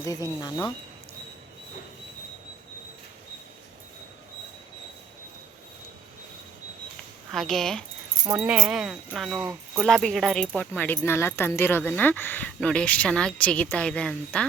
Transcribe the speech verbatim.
ಇದ್ದೀನಿ ನಾನು. ಹಾಗೆ ಮೊನ್ನೆ ನಾನು ಗುಲಾಬಿ ಗಿಡ ರಿಪೋರ್ಟ್ ಮಾಡಿದ್ನಲ್ಲ, ತಂದಿರೋದನ್ನು ನೋಡಿ ಎಷ್ಟು ಚೆನ್ನಾಗಿ ಚಿಗಿತಾ ಇದೆ ಅಂತ.